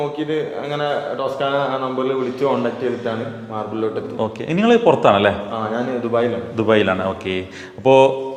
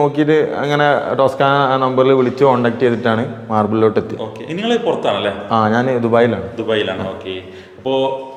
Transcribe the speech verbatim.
നോക്കിയിട്ട് അങ്ങനെ ടോസ്കാന ആ നമ്പറിൽ വിളിച്ച് കോൺടാക്ട് ചെയ്തിട്ടാണ് മാർബിളിലോട്ട് എത്തി. ഓക്കെ, നിങ്ങൾ പുറത്താണല്ലേ? ആ, ഞാൻ ദുബായിലാണ്. ദുബായിലാണ്. ഓക്കെ. അപ്പോൾ